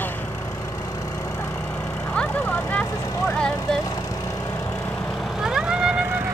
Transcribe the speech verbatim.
I want to go gas is four and this. No, no, no, no, no, no, no.